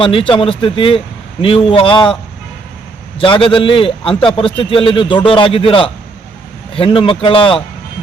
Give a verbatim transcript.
ನೀಚ ಮನಸ್ಥಿತಿ, ನೀವು ಆ ಜಾಗದಲ್ಲಿ ಅಂಥ ಪರಿಸ್ಥಿತಿಯಲ್ಲಿ ನೀವು ದೊಡ್ಡವರಾಗಿದ್ದೀರಾ, ಹೆಣ್ಣು ಮಕ್ಕಳ